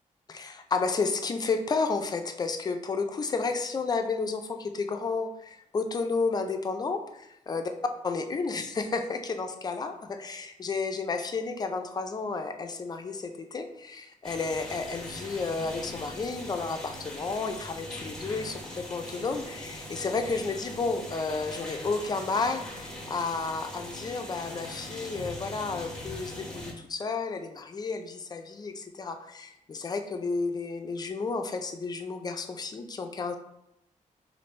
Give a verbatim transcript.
Ah bah, c'est ce qui me fait peur, en fait, parce que pour le coup, c'est vrai que si on avait nos enfants qui étaient grands, autonomes, indépendants, heu, d'ailleurs j'en ai une qui est dans ce cas-là. J'ai j'ai ma fille aînée qui a vingt-trois ans, elle elle s'est mariée cet été. Elle est elle elle vit, heu, avec son mari dans leur appartement, ils travaillent tous les deux, ils sont complètement autonomes et c'est vrai que je me dis: «Bon, heu, j'aurais aucun mal à à me dire, bah, ma fille, heu, voilà, elle peut se débrouiller toute seule, elle est mariée, elle vit sa vie et cetera». Mais c'est vrai que les les les jumeaux, en fait, c'est des jumeaux garçon-fille qui ont quinze